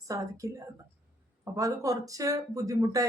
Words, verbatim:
സാധിക്കില്ല എന്ന്. അപ്പോൾ അത് കുറച്ച് ബുദ്ധിമുട്ടായി